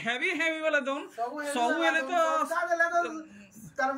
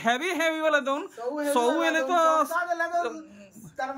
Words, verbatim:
heavy heavy वाला दोन सौ हेले तो